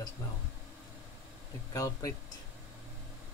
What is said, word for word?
Now, the culprit